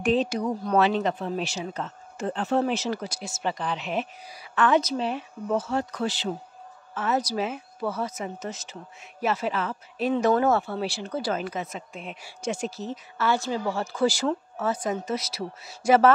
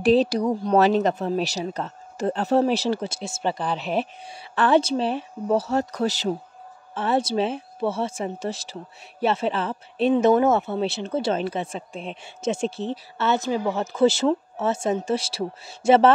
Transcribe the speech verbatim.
Day to morning affirmation का। तो affirmation कुछ इस प्रकार है, आज मैं बहुत खुश हूँ, आज मैं बहुत संतुष्ट हूँ। या फिर आप इन दोनों अफर्मेशन को ज्वाइन कर सकते हैं, जैसे कि आज मैं बहुत खुश हूँ और संतुष्ट हूँ। जब आप